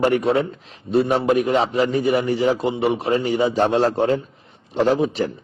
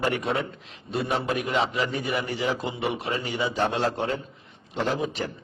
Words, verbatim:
বাড়ি করেন, দুই নম্বরই করে আপনারা নিজেরা নিজেরা কোন্দল করেন, নিজেরা ঝামেলা করেন, কথা বুঝছেন।